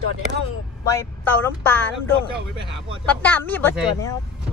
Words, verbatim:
จอดในห้องไปเตาน้ำปลาน้ำดงตัดน้ำมีบ่จอดในห้อง